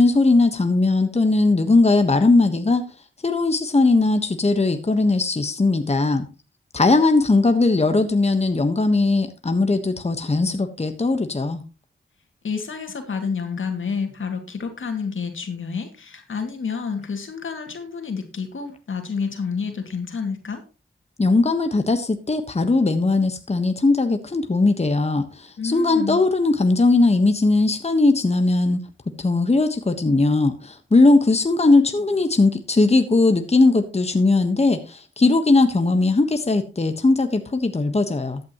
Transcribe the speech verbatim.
소리나 장면 또는 누군가의 말 한마디가 새로운 시선이나 주제를 이끌어낼 수 있습니다. 다양한 장갑을 열어두면 영감이 아무래도 더 자연스럽게 떠오르죠. 일상에서 받은 영감을 바로 기록하는 게 중요해? 아니면 그 순간을 충분히 느끼고 나중에 정리해도 괜찮을까? 영감을 받았을 때 바로 메모하는 습관이 창작에 큰 도움이 돼요. 순간 음, 떠오르는 감정이나 이미지는 시간이 지나면 보통 흐려지거든요. 물론 그 순간을 충분히 즐기- 즐기고 느끼는 것도 중요한데, 기록이나 경험이 함께 쌓일 때 창작의 폭이 넓어져요.